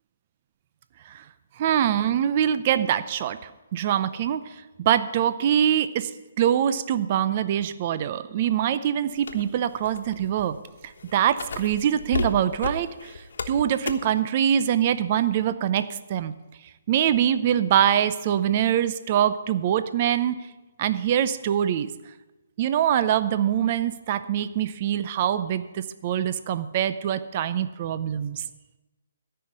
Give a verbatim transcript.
Hmm, we'll get that shot. Drama King. But Turkey is close to Bangladesh border. We might even see people across the river. That's crazy to think about, right? Two different countries and yet one river connects them. Maybe we'll buy souvenirs, talk to boatmen, and hear stories. You know, I love the moments that make me feel how big this world is compared to our tiny problems.